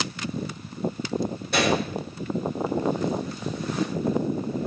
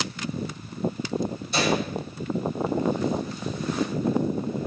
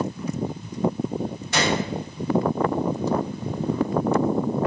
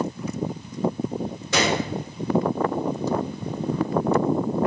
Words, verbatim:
(no speech)